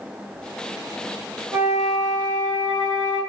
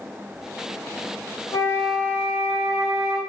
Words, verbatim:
(no speech)